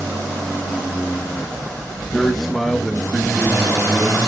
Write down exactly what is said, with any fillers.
Jerry smiled and grinned.